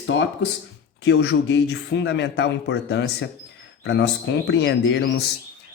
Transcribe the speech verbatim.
tópicos que eu julguei de fundamental importância para nós compreendermos